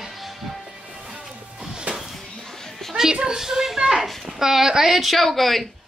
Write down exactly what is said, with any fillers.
Keep, still in bed? Uh, I had show going.